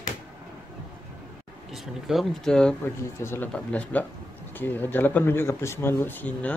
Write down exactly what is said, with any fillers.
Okay, Assalamualaikum. Kita pergi ke soalan empat belas pula. Okay, Raja lapan menunjukkan persimalan sinar